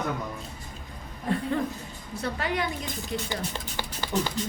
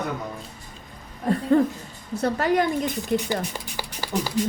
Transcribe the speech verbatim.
우선 빨리 하는 게 좋겠어.